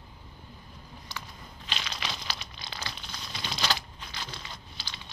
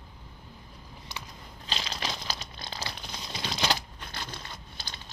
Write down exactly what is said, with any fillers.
(no speech)